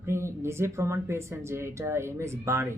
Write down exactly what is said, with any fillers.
আপনি নিজে প্রমাণ পেয়েছেন যে এটা এমএস বাড়ে।